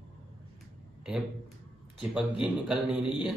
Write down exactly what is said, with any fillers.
Tape चिपक गई, निकल नहीं रही है।